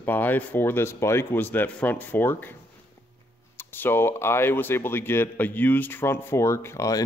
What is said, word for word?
buy for this bike was that front fork. So I was able to get a used front fork uh,